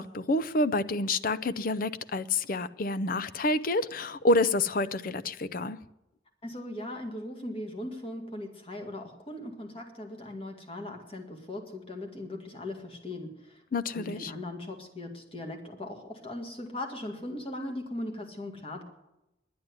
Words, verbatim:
noch Berufe, bei denen starker Dialekt als ja eher Nachteil gilt, oder ist das heute relativ egal? Also ja, in Berufen wie Rundfunk, Polizei oder auch Kundenkontakt, da wird ein neutraler Akzent bevorzugt, damit ihn wirklich alle verstehen. Und in Natürlich. anderen Jobs wird Dialekt aber auch oft als sympathisch empfunden, solange die Kommunikation klar bleibt.